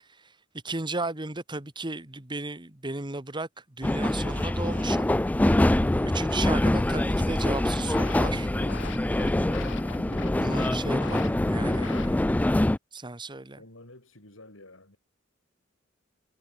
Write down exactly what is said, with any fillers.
İkinci albümde tabii ki dü- beni benimle bırak dünya sonuna doğmuşum. Üçüncü şarkıda tabii ki de cevapsız sorular. Onu şey yapalım yani. Sen söyle. Onların hepsi güzel ya.